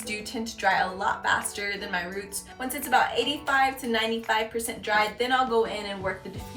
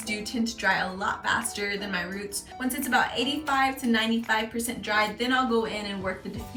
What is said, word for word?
do tend to dry a lot faster than my roots. Once it's about eighty-five to ninety-five percent dry, then I'll go in and work the diffuser.